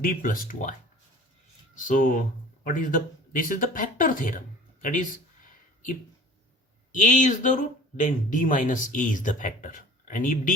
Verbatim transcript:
d plus two y. So what is the, this is the factor theorem. That is, if a is the root, then d minus a is the factor, and if d